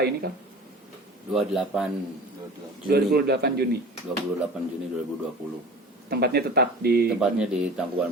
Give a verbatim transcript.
ini kan? dua puluh delapan Juni dua puluh delapan Juni dua ribu dua puluh. Tempatnya tetap di tempatnya di Tangkuban